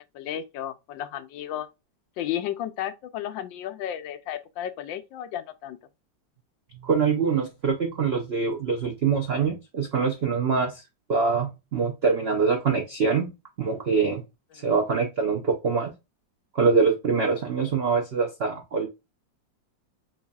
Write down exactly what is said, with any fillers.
el colegio, con los amigos. ¿Seguís en contacto con los amigos de, de esa época de colegio o ya no tanto? Con algunos, creo que con los de los últimos años es con los que uno más va como terminando esa conexión, como que se va conectando un poco más. Con los de los primeros años uno a veces hasta ol-